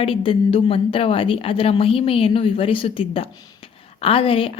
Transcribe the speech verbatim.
ಮಾಡಿದ್ದೆಂದು ಮಂತ್ರವಾದಿ ಅದರ ಮಹಿಮೆಯನ್ನು ವಿವರಿಸುತ್ತಿದ್ದ. ಆದರೆ